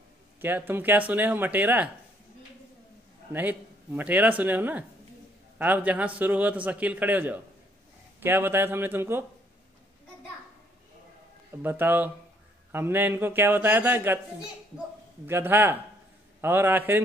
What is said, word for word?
क्या तुम क्या सुने हो? मटेरा नहीं, मटेरा सुने हो ना। आप जहाँ शुरू हुआ तो शकील खड़े हो जाओ। क्या बताया था हमने तुमको? बताओ, हमने इनको क्या बताया था? गधा। और आखिरी